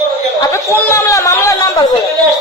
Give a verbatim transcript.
আপনি কোন মামলা মামলার নাম্বার বলেন।